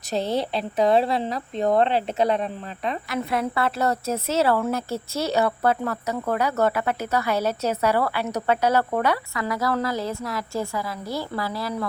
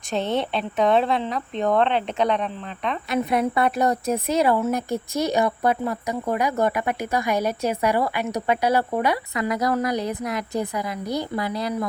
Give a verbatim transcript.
వచ్చాయి. And third one pure red colour అనమాట. And front part లో వచ్చేసి రౌండ్ నెక్ ఇచ్చి యోక్ పార్ట్ మొత్తం కూడా గోటా పట్టితో హైలైట్ చేశారు. అండ్ దుపట్టాలో కూడా సన్నగా ఉన్న లేస్ ని యాడ్ చేశారండి. Money and